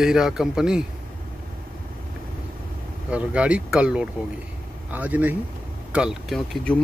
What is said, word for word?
यही रहा कंपनी, और गाड़ी कल लोड होगी, आज नहीं कल, क्योंकि जुम्मा